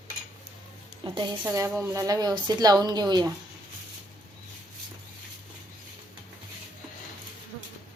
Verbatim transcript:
आता हे सगळ्या बोंबलाला व्यवस्थित लावून घेऊया.